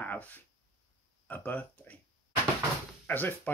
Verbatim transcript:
have a birthday. As if by